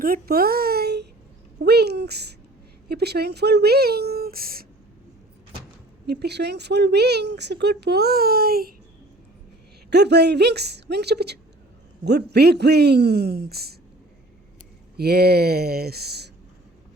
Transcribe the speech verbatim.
Good boy. Wings. You'll be showing full wings. You'll be showing full wings. Good boy. Good boy. Wings. Wings. Good big wings. Yes.